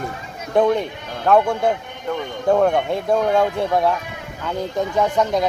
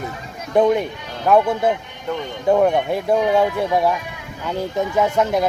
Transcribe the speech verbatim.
डवळे गाव कोणतं? डवळगाव. डवळगाव हे डवळगावचे बघा. आणि त्यांच्या संध्याकाळी